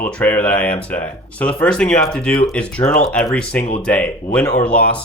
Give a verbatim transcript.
trader that I am today. So the first thing you have to do is journal every single day, win or loss.